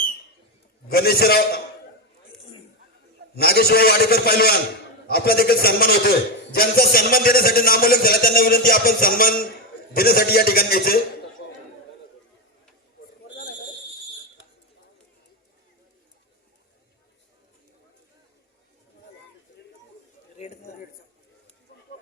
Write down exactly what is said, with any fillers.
गणेशराव नागेशराव वाडेकर पैलवान आपला देखील सन्मान होतोय. ज्यांचा सन्मान देण्यासाठी नामोल्लेख झाला त्यांना विनंती आपण सन्मान देण्यासाठी या ठिकाणी यायचे.